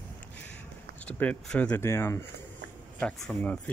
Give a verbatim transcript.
Just a bit further down, back from the